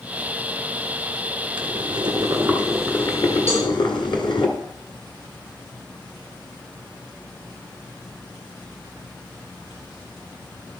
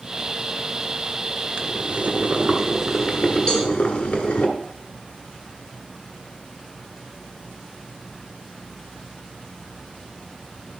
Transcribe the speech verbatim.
(no speech)